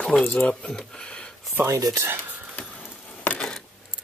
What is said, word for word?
close it up and find it.